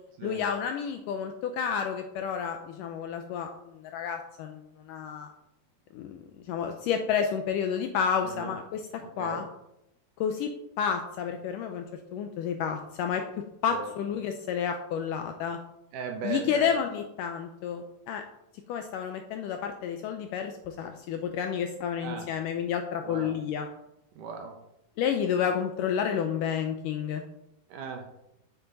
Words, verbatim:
Lui ha un amico molto caro che per ora, diciamo, con la sua ragazza non ha, diciamo, si è preso un periodo di pausa, ma questa Okay. qua così pazza, perché per me poi a un certo punto sei pazza, ma è più pazzo lui che se l'è accollata. Eh Gli beh, chiedeva certo. ogni tanto, eh, siccome stavano mettendo da parte dei soldi per sposarsi dopo tre anni che stavano Eh. insieme, quindi altra Wow. follia. Wow. Lei gli doveva controllare l'home banking. Eh.